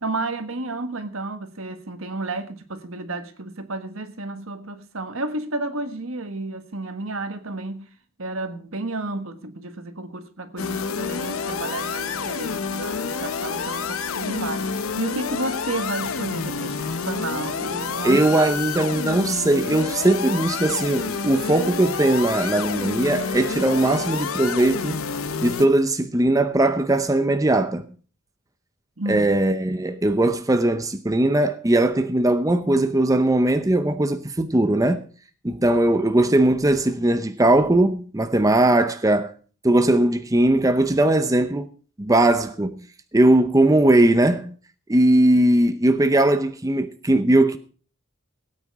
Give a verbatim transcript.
É uma área bem ampla, então você assim, tem um leque de possibilidades que você pode exercer na sua profissão. Eu fiz pedagogia e assim, a minha área também era bem ampla, você podia fazer concurso para coisas diferentes, trabalhar em e o que que você vai escolher? Eu ainda não sei, eu sempre busco assim, o foco que eu tenho na, na mentoria é tirar o máximo de proveito de toda a disciplina para aplicação imediata. É, eu gosto de fazer uma disciplina e ela tem que me dar alguma coisa para eu usar no momento e alguma coisa para o futuro, né? Então, eu, eu gostei muito das disciplinas de cálculo, matemática, estou gostando muito de química. Vou te dar um exemplo básico. Eu como whey, né? E eu peguei aula de química, bio,